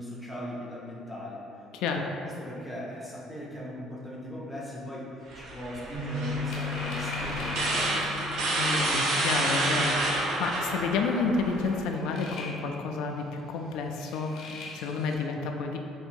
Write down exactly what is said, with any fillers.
sociali ed ambientali. Chiaro. Questo perché, ehm, sapere che hanno comportamenti complessi poi ci può spingere a pensare che siano intelligenti. Chiaro, chiaro. Ma se vediamo l'intelligenza animale come qualcosa di più complesso, secondo me diventa poi di